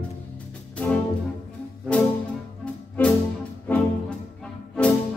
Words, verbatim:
(no speech)